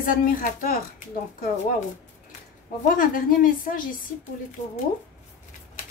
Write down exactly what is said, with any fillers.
Les admirateurs, donc waouh. Wow. On va voir un dernier message ici pour les taureaux.